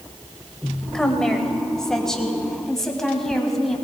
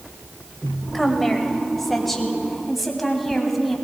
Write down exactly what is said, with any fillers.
"Come, Mary," said she, "and sit down here with me